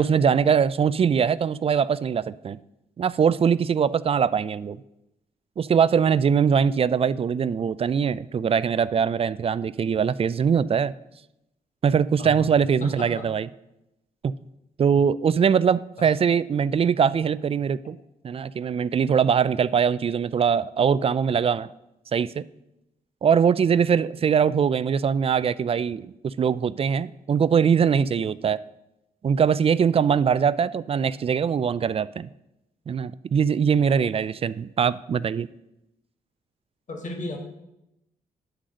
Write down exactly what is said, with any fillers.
उसने जाने का सोच ही लिया है तो हम उसको भाई वापस नहीं ला सकते हैं ना, फोर्सफुली किसी को वापस कहाँ ला पाएंगे हम लोग। उसके बाद फिर मैंने जिम में ज्वाइन किया था भाई, थोड़ी दिन वो होता नहीं है ठुकरा के मेरा प्यार मेरा इंतकाम देखेगी वाला फेज नहीं होता है, मैं फिर कुछ टाइम उस वाले फेज में चला गया था भाई। तो उसने मतलब वैसे भी मेंटली भी काफ़ी हेल्प करी मेरे को, है ना, कि मैं मेंटली थोड़ा बाहर निकल पाया उन चीज़ों में, थोड़ा और कामों में लगा मैं सही से, और वो चीज़ें भी फिर फिगर आउट हो गई। मुझे समझ में आ गया कि भाई कुछ लोग होते हैं उनको कोई रीज़न नहीं चाहिए होता है, उनका बस ये है कि उनका मन भर जाता है तो अपना नेक्स्ट जगह मूव ऑन कर जाते हैं, है ना। ये ये मेरा रियलाइजेशन। आप बताइए।